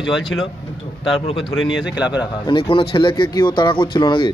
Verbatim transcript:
জল ছিল, তারপর ওকে ধরে নিয়ে এসে ক্লাবে রাখা হবে। মানে কোনো ছেলেকে কি ও তাড়া করছিল নাকি?